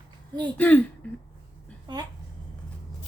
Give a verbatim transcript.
นี่แอะ